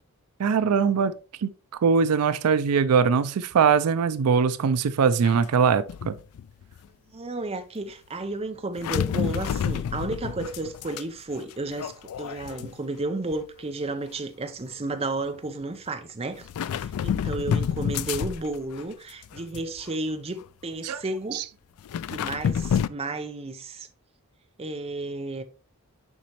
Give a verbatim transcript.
Caramba, que coisa, nostalgia agora. Não se fazem mais bolos como se faziam naquela época. Não, é aqui. Aí eu encomendei o bolo assim. A única coisa que eu escolhi foi. Eu já, esco- eu já encomendei um bolo, porque geralmente, assim, em cima da hora o povo não faz, né? Então eu encomendei o bolo de recheio de pêssego e mais, mais, é,